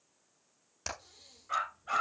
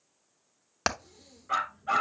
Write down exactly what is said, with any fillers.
(no speech)